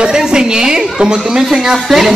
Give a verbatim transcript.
Yo te enseñé. Como tú me enseñaste.